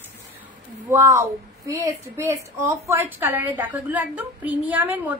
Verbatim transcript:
wow best best off white কালারে দেখো, এগুলো একদম প্রিমিয়ামের মধ্যে